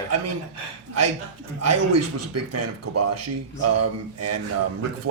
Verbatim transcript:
I mean, I I always was a big fan of Kobashi, um, and um, Rick Flair.